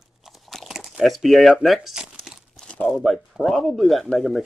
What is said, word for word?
S P A up next, followed by probably that Mega Mix